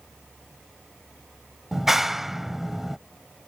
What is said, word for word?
(no speech)